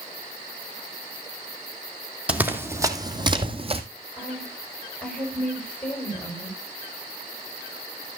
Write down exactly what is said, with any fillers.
I, I have made failure of it.